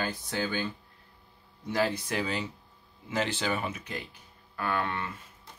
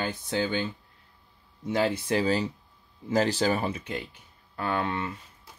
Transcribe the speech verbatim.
ninety-seven, ninety-seven, ninety-seven hundred K. Um,